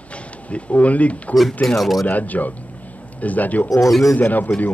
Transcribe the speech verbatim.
The only good thing about that job is that you always end up with the